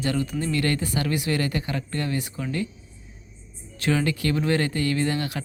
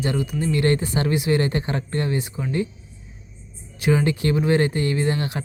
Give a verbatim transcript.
జరుగుతుంది. మీరైతే service wire అయితే కరెక్ట్గా వేసుకోండి. చూడండి కేబుల్ వైర్ అయితే ఏ విధంగా కట్